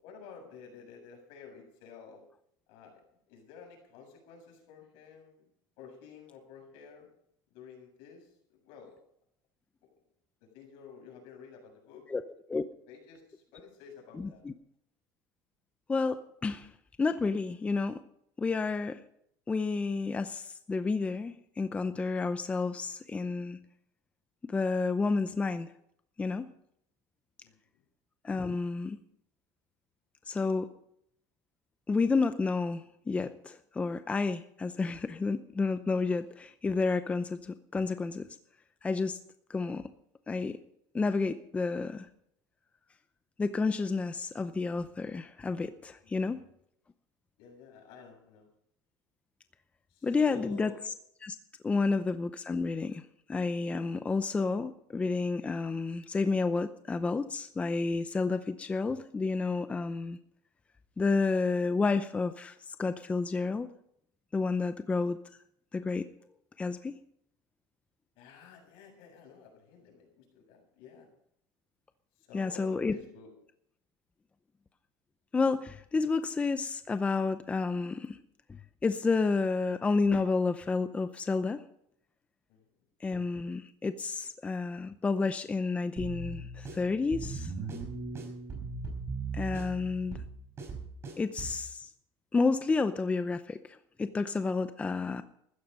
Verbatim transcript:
What about the, the, the affair itself? Uh, is there any consequences for him, for him or for her during this? Well, the things you you have been reading about the book, the pages, what it says about that? Well, not really, you know. We are, we as the reader encounter ourselves in the woman's mind, you know. Um, so we do not know yet, or I, as the reader, do not know yet if there are conse- consequences. I just como I navigate the the consciousness of the author a bit, you know. Yeah, yeah, I know, I know. But yeah, th- So, that's just one of the books I'm reading. I am also reading um, "Save Me a, What a Waltz" by Zelda Fitzgerald. Do you know um, the wife of Scott Fitzgerald, the one that wrote The Great Gatsby? yeah, yeah, yeah, yeah, I know about him, the mister God, yeah. Yeah. So what's So about if this book? well, this book is about um, it's the only novel of El- of Zelda. Um, it's uh, published in nineteen thirties, and it's mostly autobiographic. It talks about uh,